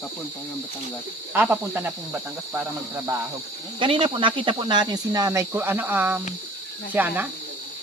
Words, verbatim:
Papunta ng Batangas. Ah, papunta na pong Batangas para magtrabaho. Kanina po nakita po natin si Nanay ko, ano, um, Siana?